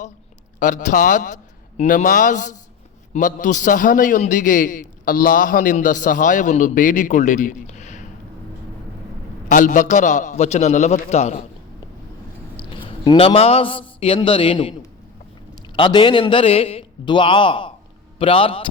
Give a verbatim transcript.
ಅರ್ಥಾತ್ ನಮಾಜ್ ಮತ್ತು ಸಹನೆಯೊಂದಿಗೆ ಅಲ್ಲಾಹನಿಂದ ಸಹಾಯವನ್ನು ಬೇಡಿಕೊಳ್ಳಿರಿ. ಅಲ್ ಬಕರ ವಚನ ನಲವತ್ತಾರು. ನಮಾಜ್ ಎಂದರೇನು? ಅದೇನೆಂದರೆ ದುಆ, ಪ್ರಾರ್ಥನೆ.